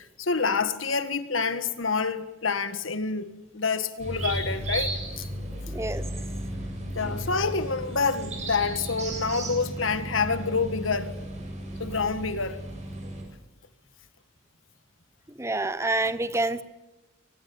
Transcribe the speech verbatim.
So last year we planted small plants in the school garden, right? Yes. Yeah, so I remember that. So now those plants have a grow bigger, so ground bigger. Yeah, and we can